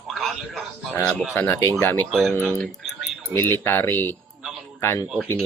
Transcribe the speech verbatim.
Uh, buksan natin yung gamit kong military can opening.